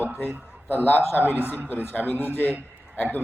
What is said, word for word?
মধ্যে তার লাশ আমি রিসিভ করেছি। আমি নিজে একদম